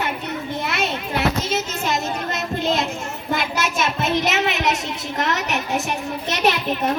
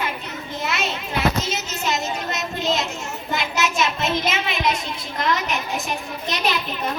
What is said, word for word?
क्रांतिज्योती सावित्रीबाई फुले भारताच्या पहिल्या महिला शिक्षिका होत्या, तशाच मुख्याध्यापिका